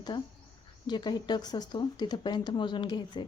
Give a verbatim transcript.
आता जे काही टक्स असतो तिथपर्यंत मोजून घ्यायचे.